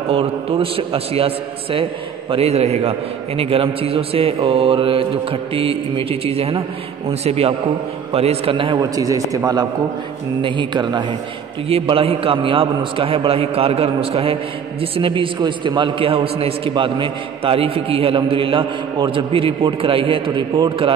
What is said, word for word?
और तुर्श अशिया से परहेज़ रहेगा, यानी गर्म चीज़ों से और जो खट्टी मीठी चीज़ें हैं ना उनसे भी आपको परहेज़ करना है, वो चीज़ें इस्तेमाल आपको नहीं करना है। तो ये बड़ा ही कामयाब नुस्खा है, बड़ा ही कारगर नुस्खा है। जिसने भी इसको इस्तेमाल किया है उसने इसके बाद में तारीफ़ की है अल्हम्दुलिल्लाह, और जब भी रिपोर्ट कराई है तो रिपोर्ट करा